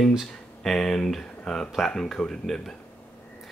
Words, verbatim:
and uh, platinum coated nib.